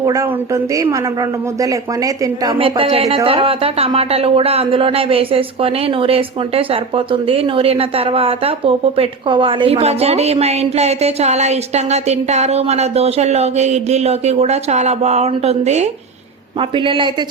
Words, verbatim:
కూడా ఉంటుంది. మనం రెండు ముద్దలు ఎక్కువనే తింటాము. మెత్తగైన తర్వాత టమాటాలు కూడా అందులోనే వేసేసుకొని నూరేసుకుంటే సరిపోతుంది. నూరిన తర్వాత పోపు పెట్టుకోవాలి. ఈ పచ్చడి మా ఇంట్లో అయితే చాలా ఇష్టంగా తింటారు. మన దోశల్లోకి ఇడ్లీలోకి కూడా చాలా బాగుంటుంది. మా పిల్లలు అయితే